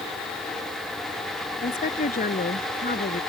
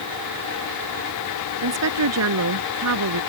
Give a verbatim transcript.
Inspector General, cavalry.